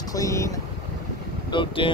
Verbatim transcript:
clean, no dent.